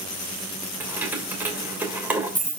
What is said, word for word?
(no speech)